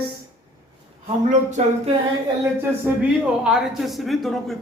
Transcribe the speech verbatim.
हम लोग चलते हैं एल एच एस से भी और आर एच एस से भी, दोनों को